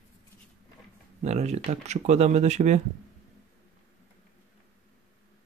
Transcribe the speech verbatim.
Na razie tak przykładamy do siebie.